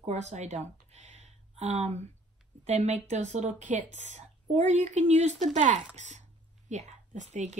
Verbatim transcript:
Of course I don't. Um, they make those little kits. Or you can use the bags. Yeah, this they gave